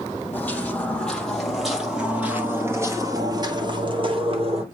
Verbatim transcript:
(no speech)